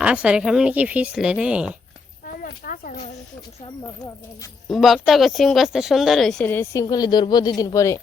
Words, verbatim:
आसारे खामने की फिसले रे बक्ता को सिम गाछটা সুন্দর হইছে রে সিম খালি ধরবো দুই দিন পরে